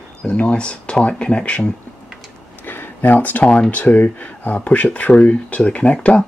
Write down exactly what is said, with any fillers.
with a nice tight connection. Now it's time to uh, push it through to the connector.